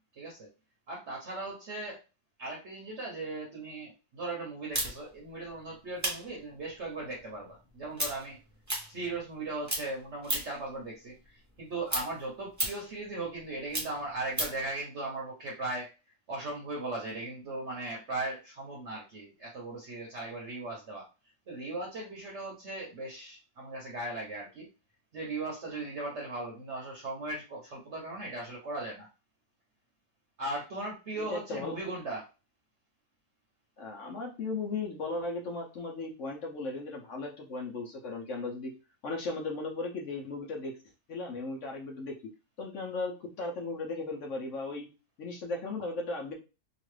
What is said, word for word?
ঠিক আছে। আর তাছাড়া হচ্ছে আরেকটা জিনিস যেটা যে তুমি ধরো একটা মুভি দেখতেছো, এই মুভিটা তোমার ধরো প্রিয় একটা মুভি, তুমি বেশ কয়েকবার দেখতে পারবা। যেমন ধরো আমি থ্রি ইডিয়টস মুভিটা হচ্ছে মোটামুটি চার পাঁচবার দেখছি, কিন্তু আমার যত প্রিয় সিরিজই হোক কিন্তু এটা কিন্তু আমার আরেকবার দেখা কিন্তু আমার পক্ষে প্রায় অসম্ভবই বলা যায়। এটা কিন্তু মানে প্রায় সম্ভব না আর কি, এত বড় সিরিজ আরেকবার রিওয়াচ দেওয়া। তো রিওয়াচের বিষয়টা হচ্ছে বেশ আমার কাছে গায়ে লাগে আর কি, যে রিওয়াচটা যদি দিতে পারতাম ভালো, কিন্তু আসলে সময়ের স্বল্পতার কারণে এটা আসলে করা যায় না। আর তোমার প্রিয় হচ্ছে মুভি কোনটা? আমার প্রিয় মুভি বলার আগে তোমার তোমার যে পয়েন্টটা বলে, কিন্তু এটা ভালো একটা পয়েন্ট বলছো। কারণ কি আমরা যদি অনেক সময় আমাদের মনে পড়ে কি যে এই মুভিটা দেখছিলাম, এই মুভিটা আরেকবার একটু দেখি, তখন কি আমরা খুব তাড়াতাড়ি মুভিটা দেখে ফেলতে পারি, বা ওই জিনিসটা দেখার মতো আমাদের একটা